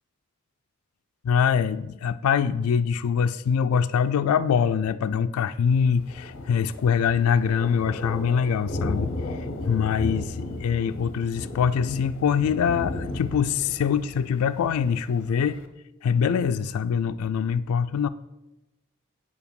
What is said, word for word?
Ah, é. Rapaz, dia de chuva assim, eu gostava de jogar bola, né? Pra dar um carrinho, é, escorregar ali na grama, eu achava bem legal, sabe? Mas é, outros esportes assim, corrida, tipo, se eu, se eu tiver correndo e chover, é beleza, sabe? Eu não, eu não me importo, não.